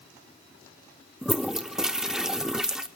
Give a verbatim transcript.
(no speech)